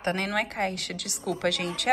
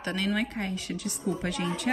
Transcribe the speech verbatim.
Né? Não é caixa, desculpa, gente.